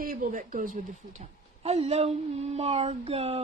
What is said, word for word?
table that goes with the futon. Hello, Margot.